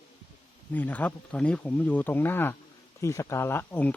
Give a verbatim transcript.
นี่นะครับตอนนี้ผมอยู่ตรงหน้าที่สักการะองค์